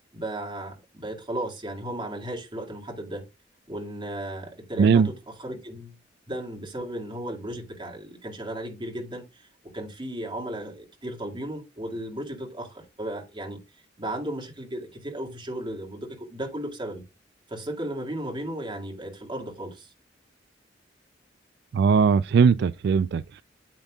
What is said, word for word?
بقى بقت خلاص يعني هو ما عملهاش في الوقت المحدد ده، وإن الترقية بتاعته تمام. اتأخرت جدًا بسبب إن هو الproject ك اللي كان شغال عليه كبير جدًا، وكان في عُملا كتير طالبينه والproject ده اتأخر، فبقى يعني بقى عنده مشاكل ك كتير أوي في الشغل وده ك ده كله بسببي، فالثقة اللي ما بينه وما بينه يعني بقت في الأرض خالص. آه، فهمتك، فهمتك.